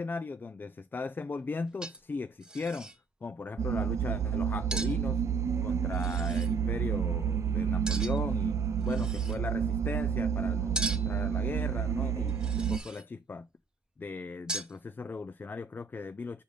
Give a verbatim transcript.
escenarios donde se está desenvolviendo sí existieron, como por ejemplo la lucha de los jacobinos contra el imperio de Napoleón, y bueno, que fue la resistencia para no entrar a la guerra, ¿no? Y después fue la chispa de, del proceso revolucionario, creo que de mil ochocientos